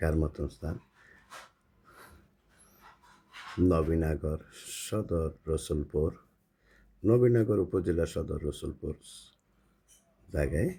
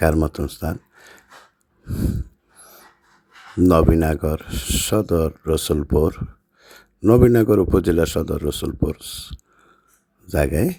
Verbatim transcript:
কারমাতুন নবীনগর সদর রসুলপুর নবীনগর উপজেলা সদর রসুলপুর জায়গায়